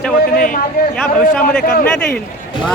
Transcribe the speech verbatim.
च्या वतीने या भविष्यामध्ये करण्यात येईल.